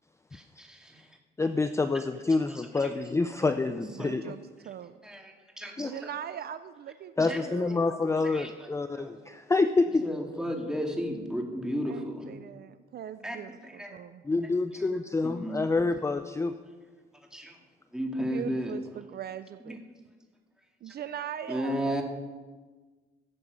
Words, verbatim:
That bitch talking about some cutest for puppies. You funny as a bitch. Janaya, I was looking for That's the motherfucker over. Uh, fuck that, she beautiful. You do too, Tim. Mm-hmm. I heard about you. You past that. For graduate. Janaya.